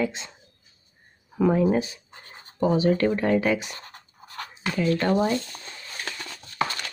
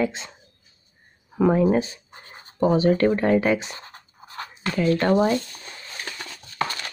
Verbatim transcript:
x minus positive delta x delta y